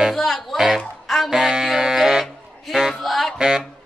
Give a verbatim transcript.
He's like, what? I'm like, you okay? He's like...